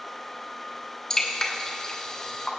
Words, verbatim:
(no speech)